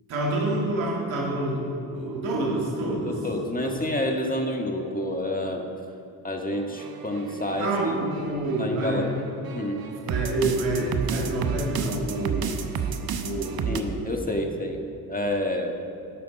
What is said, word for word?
Tava todo mundo lá, tava o, o- todos, To- todos. Todos, né? Sim, é, eles andam em grupo. É, a gente, quando sai, Ah, o, sempre tá em o, é, galera. Uhum. é, o, é, Fred não, Fred não, o, o, Sim, eu sei, sei. É,